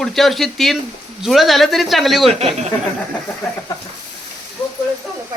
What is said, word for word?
पुढच्या वर्षी तीन जुळं झालं तरी चांगली गोष्ट आहे.